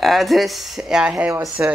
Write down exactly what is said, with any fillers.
Uh, this, yeah, hij was uh,